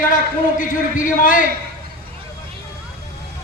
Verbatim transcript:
যারা কোনো কিছুর বিনিময়ে